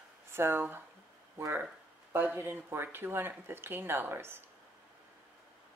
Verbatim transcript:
So we're budgeting for two hundred fifteen dollars.